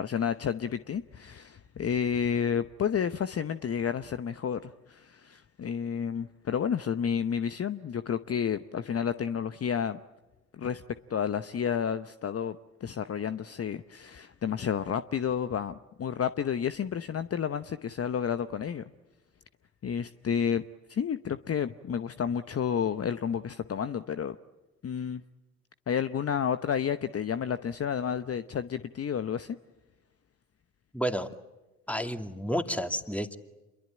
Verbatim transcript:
comparación a ChatGPT, eh, puede fácilmente llegar a ser mejor. Eh, pero bueno, esa es mi, mi visión. Yo creo que al final la tecnología respecto a la C I A ha estado desarrollándose demasiado rápido, va muy rápido y es impresionante el avance que se ha logrado con ello. Este, sí, creo que me gusta mucho el rumbo que está tomando, pero mm, ¿hay alguna otra I A que te llame la atención además de ChatGPT o algo así? Bueno, hay muchas, de hecho.